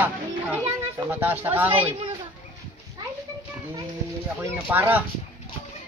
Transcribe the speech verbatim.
Sa mataas na kahoy. Hindi ako yung napara.